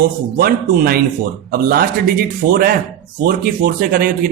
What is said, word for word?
Of one two nine four. अब last digit four है, four की फोर से करेंगे तो